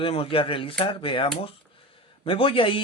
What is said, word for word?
Podemos ya realizar, veamos. Me voy a ir